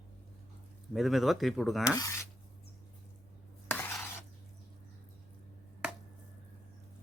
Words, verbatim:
மெது மெதுவாக திருப்பி விடுங்க.